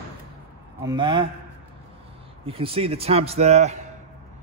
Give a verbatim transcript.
on there. You can see the tabs there.